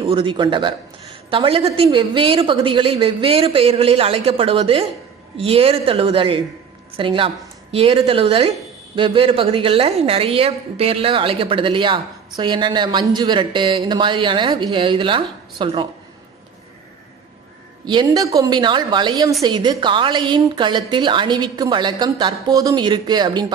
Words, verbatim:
உறுதி கொண்டவர். தமிழகத்தின் வெவ்வேறு பகுதிகளில் வெவ்வேறு பெயர்களில் அழைக்கப்படுவது ஏறு தழுவுதல். சரிங்களா? ஏறு தழுவுதல் வெவ்வேறு பகுதிகளில் நிறைய பேரில் அழைக்கப்படுது இல்லையா? ஸோ என்னென்ன மஞ்சு விரட்டு இந்த மாதிரியான இதெல்லாம் சொல்கிறோம். எந்த கொம்பினால் வளையம் செய்து காளையின் கழுத்தில் அணிவிக்கும் வழக்கம் தற்போதும் இருக்கு அப்படின்னு